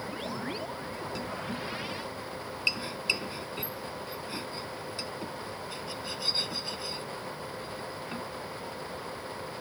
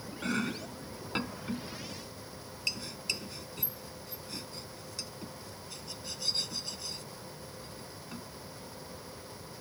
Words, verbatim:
(no speech)